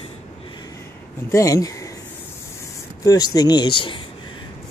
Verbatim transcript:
And then, first thing is,